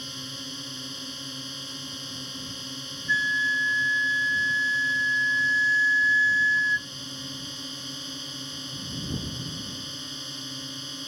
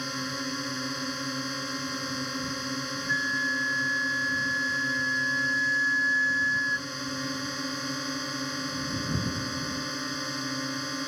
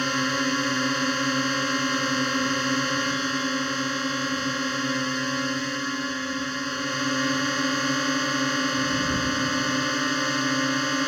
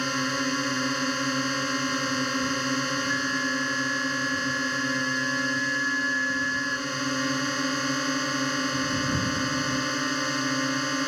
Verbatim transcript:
(no speech)